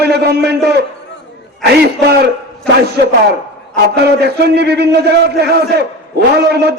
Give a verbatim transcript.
government আইস পার চারশো পার আপনারা দেখছেন বিভিন্ন জায়গায় লেখা আছে ওয়ালের মধ্যে